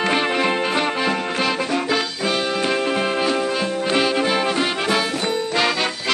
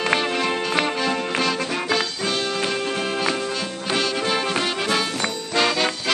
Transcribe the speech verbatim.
(no speech)